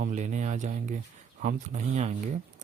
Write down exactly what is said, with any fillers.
हम लेने आ जाएंगे। हम तो नहीं आएंगे,